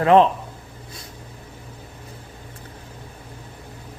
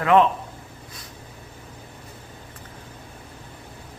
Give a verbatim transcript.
at all.